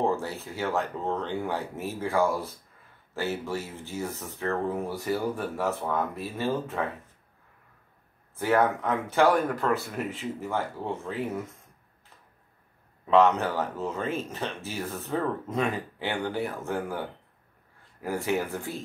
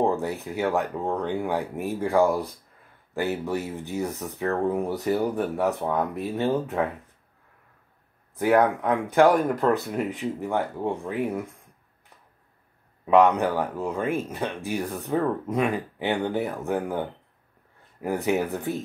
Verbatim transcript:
and they could heal like the Wolverine like me because they believe Jesus' spirit wound was healed, and that's why I'm being healed, right? See, I'm, I'm telling the person who shoot me like the Wolverine, well, I'm healed like the Wolverine, Jesus' spirit, and the nails, and the, in his hands and feet.